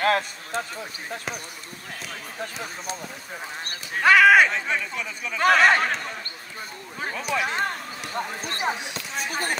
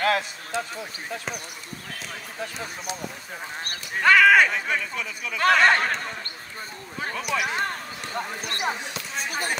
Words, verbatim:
Touch first, touch first. Touch first, come over. Hey! Let's go, let's go, let's go. Let's go. Good boy.